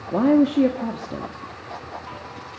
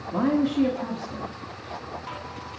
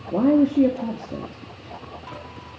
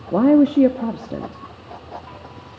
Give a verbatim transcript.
Why was she a Protestant?